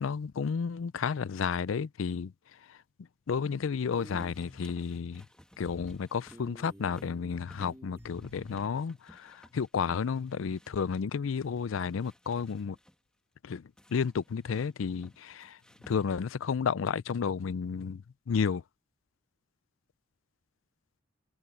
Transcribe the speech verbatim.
nó cũng khá là dài đấy. Thì đối với những cái video dài này thì kiểu mày có phương pháp nào để mình học mà kiểu để nó hiệu quả hơn không? Tại vì thường là những cái video dài nếu mà coi một, một liên tục như thế thì thường là nó sẽ không đọng lại trong đầu mình nhiều.